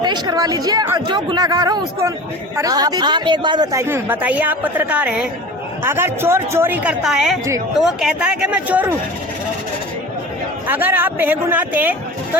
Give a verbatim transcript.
पेश करवा लीजिए और जो गुनाहगार हो उसको आप, आप एक बात बताइए बताइए आप पत्रकार हैं, अगर चोर चोरी करता है तो वो कहता है कि मैं चोर हूँ। अगर आप बेगुनाह थे तो